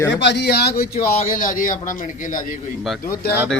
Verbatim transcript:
ਇਹ ਭਾਜੀ ਆ ਕੋਈ ਚਵਾ ਕੇ ਲੈ ਜੇ ਆਪਣਾ ਮਿਣ ਕੇ ਲੈ ਜੇ ਕੋਈ ਦੁੱਧ ਆ